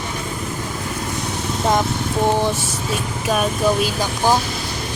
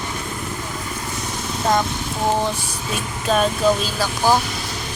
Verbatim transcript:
Tapos may gagawin ako.